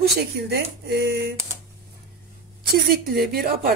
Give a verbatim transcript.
Bu şekilde e, çizikli bir aparat